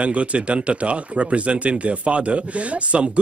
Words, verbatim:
Dangote Dantata representing their father some good